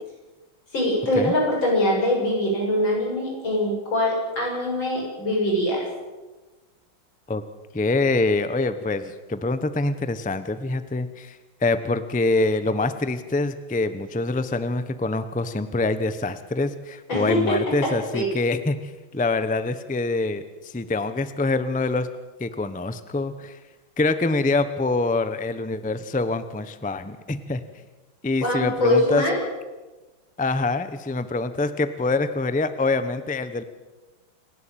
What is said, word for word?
Si tuvieras Okey. la oportunidad de vivir en un anime, ¿en cuál anime vivirías? Okey. Oye, pues, qué pregunta tan interesante, fíjate, eh, porque lo más triste es que muchos de los animes que conozco siempre hay desastres o hay muertes, así Sí. que la verdad es que si tengo que escoger uno de los que conozco, creo que me iría por el universo de One Punch Man. Y si me One Punch preguntas Man. ajá, y si me preguntas qué poder escogería, obviamente el del